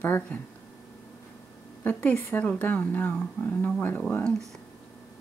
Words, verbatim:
barking. But they settled down now. I don't know what it was.